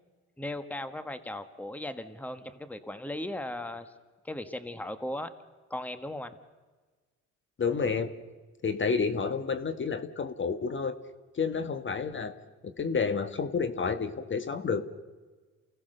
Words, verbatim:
nêu cao cái vai trò của gia đình hơn trong cái việc quản lý ờ, cái việc xem điện thoại của con em đúng không anh? Đúng rồi em, thì tại vì điện thoại thông minh nó chỉ là cái công cụ của thôi, chứ nó không phải là cái vấn đề mà không có điện thoại thì không thể sống được.